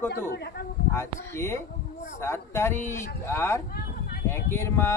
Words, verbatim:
কত? আজকে সাত তারিখ আর একের মাস